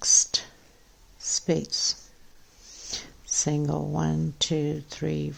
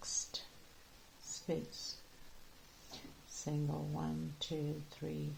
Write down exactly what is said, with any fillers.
next space. Single one, two, three,